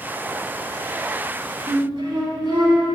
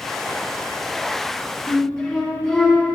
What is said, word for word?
(no speech)